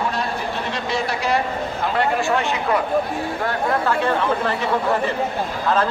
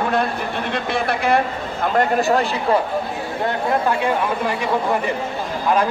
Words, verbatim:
আমরা যদি পেয়ে থাকেন আমরা এখানে সবাই শিক্ষক তাকে আমাদের মাইকে করতে দেন আর আমি